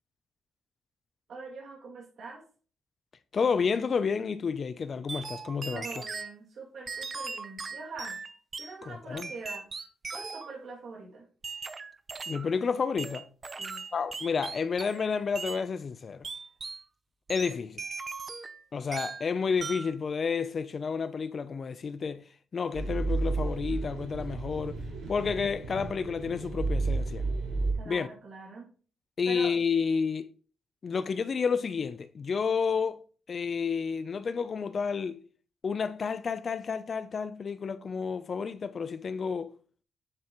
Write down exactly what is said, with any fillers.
Hola Johan, ¿cómo estás? Todo bien, todo bien. ¿Y tú, Jay? ¿Qué tal? ¿Cómo estás? ¿Cómo te va? Todo bien, súper, súper bien. Johan, ¿tienes una Cuéntame. curiosidad? ¿Cuál es tu película favorita? ¿Mi película favorita? Sí. Wow. Mira, en verdad, en verdad, en verdad, te voy a ser sincero. Es difícil. O sea, es muy difícil poder seccionar una película como decirte, no, que esta es mi película favorita, o que esta es la mejor, porque que cada película tiene su propia esencia. Claro, Bien, claro. Pero, y lo que yo diría es lo siguiente, yo eh, no tengo como tal una tal, tal, tal, tal, tal, tal película como favorita, pero sí tengo